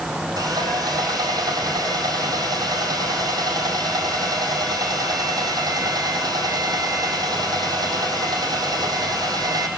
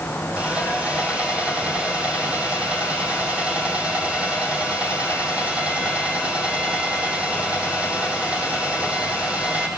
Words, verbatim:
(no speech)